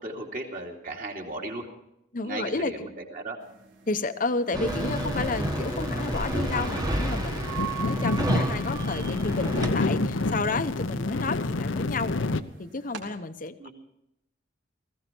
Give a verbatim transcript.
Tự kết và cả hai đều bỏ đi luôn, Đúng ngay rồi, cái ý thời là, điểm kiểu mà xảy ra đó. thiệt sự ừ, tại vì, kiểu như, không phải là, kiểu, không phải là bỏ đi đâu mà, kiểu là, mình mới cho cả hai có thời gian đi bình tĩnh lại, sau đó thì tụi mình mới nói chuyện lại với nhau, thì chứ không phải là mình sẽ Ừm.